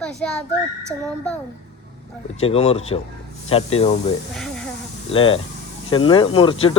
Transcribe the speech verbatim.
പക്ഷെ അത് ഉച്ചനോമ്പാവും. ഉച്ചക്ക് മുറിച്ചു ചട്ടി നോമ്പ് അല്ലേ? ചെന്ന് മുറിച്ചിട്ട്